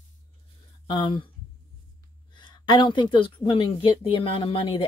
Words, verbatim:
Um, I don't think those women get the amount of money that